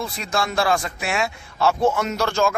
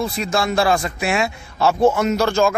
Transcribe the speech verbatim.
सीधा अंदर आ सकते हैं। आपको अंदर जाकर